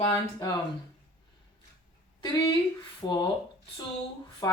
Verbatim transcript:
find um three four two five